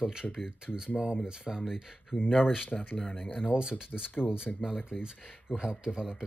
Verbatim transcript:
tribute to his mom and his family who nourished that learning, and also to the school, Saint Malachy's, who helped develop it.